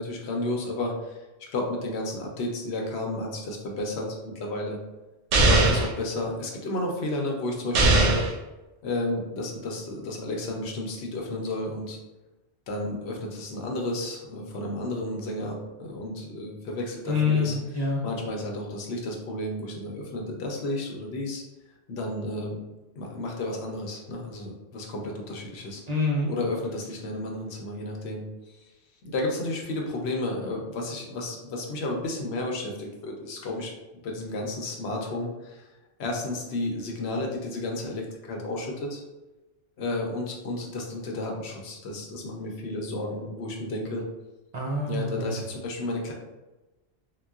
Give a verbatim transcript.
Natürlich grandios, aber ich glaube, mit den ganzen Updates, die da kamen, hat sich das verbessert. Mittlerweile läuft das auch besser. Es gibt immer noch Fehler, ne, wo ich zum Beispiel sage, ähm, dass dass dass Alexa 'n bestimmtes Lied öffnen soll und dann öffnet es 'n anderes von 'nem anderen Sänger, äh, und, äh, verwechselt dann Mhm, vieles. ja. Manchmal ist halt auch das Licht das Problem, wo ich dann sage: „Öffne das Licht oder dies.“ Dann, äh, ma macht er was anderes, ne, also was komplett Unterschiedliches. Mhm. Oder öffnet das Licht in einem anderen Zimmer, je nachdem. Da gibt's natürlich viele Probleme. Äh, was ich was was mich aber 'n bisschen mehr beschäftigt wird, ist, glaube ich, bei diesem ganzen Smart Home erstens die Signale, die diese ganze Elektrik halt ausschüttet, äh, und und das und der Datenschutz. Das das macht mir viele Sorgen, wo ich mir denke: „Ja, da da Ah. ist jetzt zum Beispiel meine Klei“